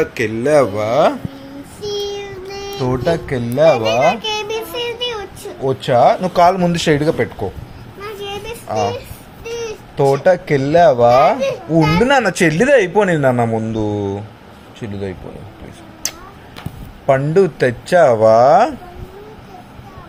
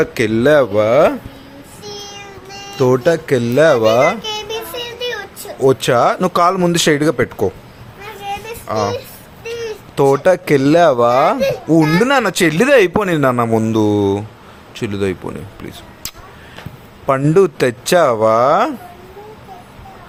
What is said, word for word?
తోటకెళ్ళావా తోటకెళ్ళావా వచ్చా? నువ్వు కాలు ముందు స్ట్రైట్ గా పెట్టుకో. తోటకెళ్ళావా? ఉండు నాన్న, చెల్లిది అయిపోయి నాన్న, ముందు చెల్లిది అయిపోయి ప్లీజ్. పండు తెచ్చావా?